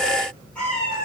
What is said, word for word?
(no speech)